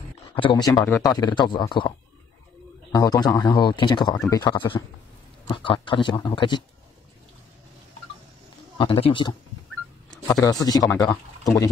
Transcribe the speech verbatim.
啊，这个我们先把这个大体的这个罩子啊扣好，然后装上啊，然后天线扣好，准备插卡测试。啊，卡插进去啊，然后开机。啊，等待进入系统。它这个四 G 信号满格啊，中国电信。